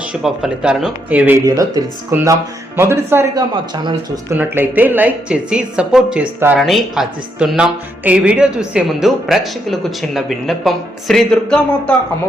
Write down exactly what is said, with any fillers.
శుభ ఫలితాలను ఈ వీడియోలో తెలుసుకుందాం. మొదటిసారిగా మా ఛానల్ చూస్తున్నట్లయితే లైక్ చేసి సపోర్ట్ చేస్తారని ఆశిస్తున్నాం. ఈ వీడియో చూసే ముందు ప్రేక్షకులకు చిన్న విన్నపం. శ్రీ దుర్గామాత అమ్మ